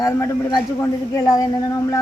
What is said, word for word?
அது மட்டும் இப்படி வச்சு கொண்டு இருக்கல, அது என்ன நம்மள